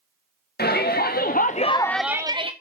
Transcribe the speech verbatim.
(no speech)